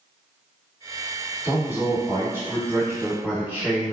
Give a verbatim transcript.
Some zoophytes regret that by the chain